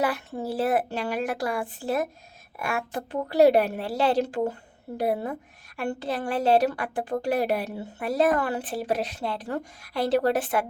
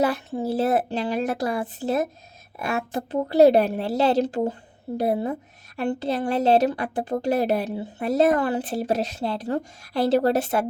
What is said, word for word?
എങ്കിൽ ഞങ്ങളുടെ ക്ലാസ്സിൽ അത്തപ്പൂക്കൾ ഇടുമായിരുന്നു. എല്ലാവരും പൂ ഇടുന്നു. എന്നിട്ട് ഞങ്ങളെല്ലാവരും അത്തപ്പൂക്കൾ ഇടുമായിരുന്നു. നല്ല ഓണം സെലിബ്രേഷൻ ആയിരുന്നു. അതിൻ്റെ കൂടെ സദ്യ